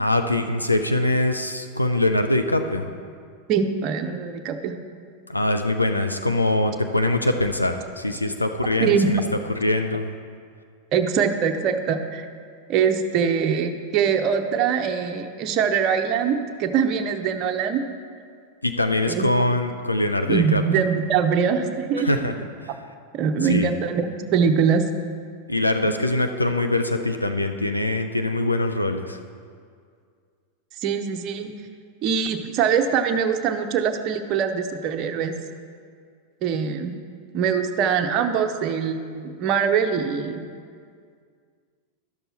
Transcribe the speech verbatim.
Ah, ok. Inception es con Leonardo DiCaprio. Sí, Leonardo DiCaprio. Ah, es muy buena. Es como te pone mucho a pensar. Sí, sí está ocurriendo, sí no Sí, está ocurriendo. exacto, exacto. Este, que otra, eh, Shutter Island, que también es de Nolan, Y también es es, con, con Leonardo y DiCaprio. de DiCaprio, sí. Me Sí. encantan estas películas. Y la verdad es que es un actor muy versátil también. Tiene, tiene muy buenos roles. Sí, sí, sí. Y, ¿sabes? También me gustan mucho las películas de superhéroes. Eh, Me gustan ambos, el Marvel